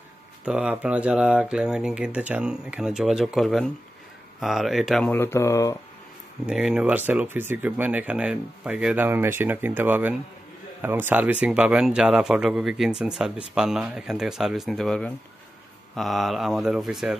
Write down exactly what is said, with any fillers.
তো আপনারা যারা ক্লে মেডিং কিনতে চান এখানে যোগাযোগ করবেন। আর এটা মূলত ইউনিভার্সাল অফিস ইকুইপমেন্ট, এখানে পাইকারি দামে মেশিনও কিনতে পাবেন এবং সার্ভিসিং পাবেন। যারা ফটোকপি কিনছেন সার্ভিস পান না, এখান থেকে সার্ভিস নিতে পারবেন। আর আমাদের অফিসের